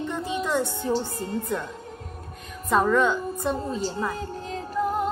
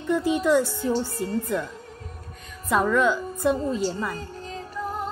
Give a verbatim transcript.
各地的修行者，早热，政务也慢。